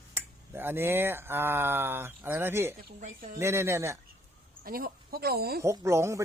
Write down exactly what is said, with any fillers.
แต่อันนี้อ่าอะไรนะพี่เนี่ยเนี่ยเนี่ยเนี่ยอันนี้พกหลงพกหลง